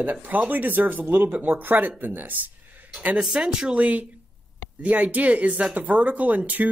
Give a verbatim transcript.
that probably deserves a little bit more credit than this. And essentially, the idea is that the vertical and two